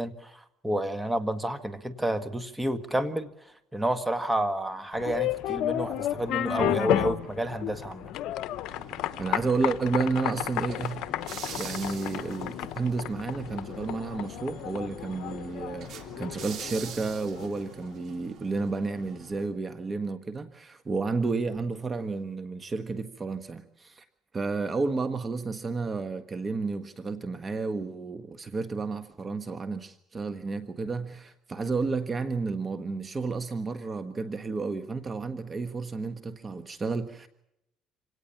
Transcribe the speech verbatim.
ويعني انا بنصحك انك انت تدوس فيه وتكمل، لان هو الصراحه حاجه يعني في التقيل منه، وهتستفاد منه قوي قوي قوي في مجال هندسه عامه. انا عايز اقول لك بقى ان انا اصلا ايه يعني المهندس معانا كان شغال معانا على المشروع، هو اللي كان بي كان شغال في شركة، وهو اللي كان بيقول لنا بقى نعمل ازاي وبيعلمنا وكده. وعنده ايه عنده فرع من من الشركة دي في فرنسا يعني. فاول ما ما خلصنا السنه كلمني واشتغلت معاه وسافرت بقى معاه في فرنسا وقعدنا نشتغل هناك وكده. فعايز اقول لك يعني ان الموضوع ان الشغل اصلا بره بجد حلو قوي. فانت لو عندك اي فرصه ان انت تطلع وتشتغل